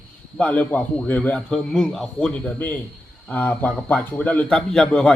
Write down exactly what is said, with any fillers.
ba le kwa hu re we a phe mu a kho ni de me a pa ka pa chu da le ta pi ya be